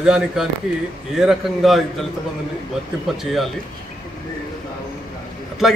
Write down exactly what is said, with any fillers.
ప్రజానికానికి ఏ రకంగా దళిత బంధుని వర్తింప చేయాలి, అట్లాగే